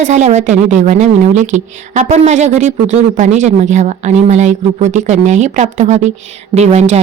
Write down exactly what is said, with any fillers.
झाल्यावर त्याने देवांना विनवले की आपण माझ्या घरी पुत्र रूपाने जन्म घ्यावा आणि मला एक रूपवती कन्याही प्राप्त व्हावी. देवांच्या